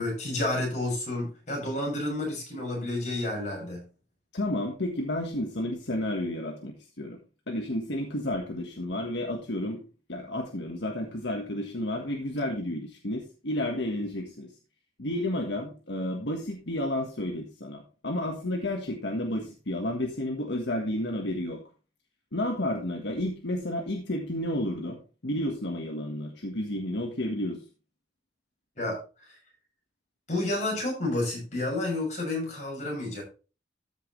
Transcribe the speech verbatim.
Böyle ticaret olsun ya dolandırılma riskin olabileceği yerlerde. Tamam. Peki ben şimdi sana bir senaryo yaratmak istiyorum. Aga şimdi senin kız arkadaşın var ve atıyorum, yani atmıyorum zaten, kız arkadaşın var ve güzel gidiyor ilişkiniz. İleride evleneceksiniz. Diyelim aga e, basit bir yalan söyledi sana. Ama aslında gerçekten de basit bir yalan ve senin bu özelliğinden haberi yok. Ne yapardın aga? İlk mesela ilk tepkin ne olurdu? Biliyorsun ama yalanını. Çünkü zihnini okuyabiliyorsun. Ya bu yalan çok mu basit bir yalan yoksa benim kaldıramayacağım?